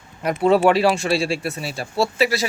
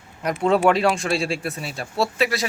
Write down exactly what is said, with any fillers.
আর পুরো বডির অংশটা এই যে দেখতেছেন, এটা প্রত্যেকটা